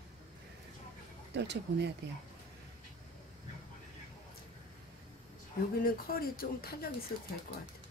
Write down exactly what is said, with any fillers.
떨쳐 보내야 돼요. 여기는 컬이 좀 탄력 있어도 될 것 같아요.